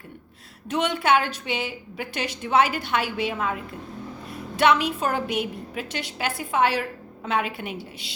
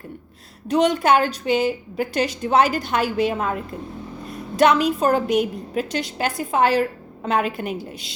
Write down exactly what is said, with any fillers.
Dual carriageway, British. Divided highway, American. Dummy for a baby, British. Pacifier, American English.